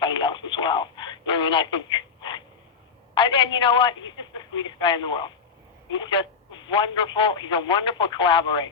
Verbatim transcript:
everybody else as well. I mean, I think, and you know what? He's just the sweetest guy in the world. He's just wonderful. He's a wonderful collaborator.